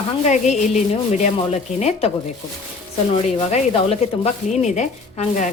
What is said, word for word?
ಹಾಗಾಗಿ ಇಲ್ಲಿ ನೀವು ಮೀಡಿಯಮ್ ಅವಲಕ್ಕಿನೇ ತಗೋಬೇಕು. ಸೊ ನೋಡಿ, ಇವಾಗ ಇದು ಅವಲಕ್ಕಿ ತುಂಬ ಕ್ಲೀನ್ ಇದೆ, ಹಾಗಾಗಿ